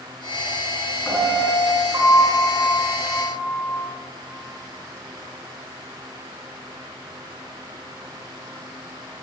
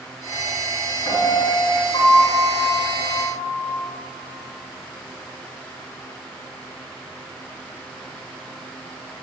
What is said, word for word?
(no speech)